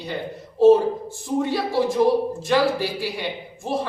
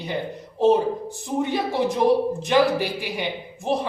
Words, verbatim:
है और सूर्य को जो जल देते हैं वो